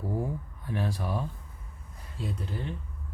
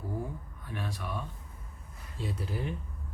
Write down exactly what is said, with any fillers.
하면서 얘들을